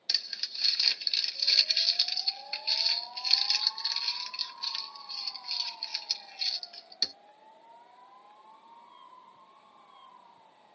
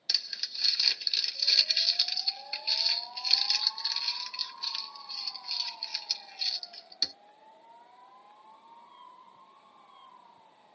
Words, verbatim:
(no speech)